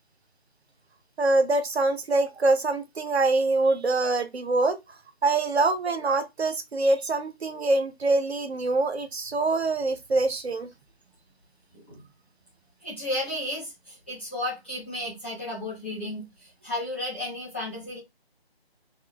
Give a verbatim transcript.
Uh, that sounds like uh, something I would uh, devour. I love when authors create something entirely new. It's so refreshing. It really is. It's what keep me excited about reading. Have you read any fantasy?